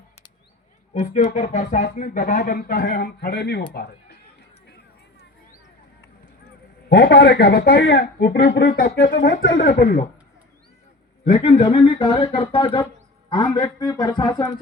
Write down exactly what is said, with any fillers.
उसके ऊपर प्रशासनिक दबाव बनता है, हम खड़े नहीं हो पा रहे। हो पा रहे क्या बताइए? ऊपरी ऊपरी तबके पे बहुत चल रहे अपन लोग, लेकिन जमीनी कार्यकर्ता जब आम व्यक्ति प्रशासन